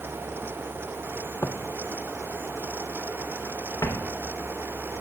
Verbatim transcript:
(no speech)